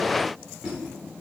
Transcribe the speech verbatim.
(no speech)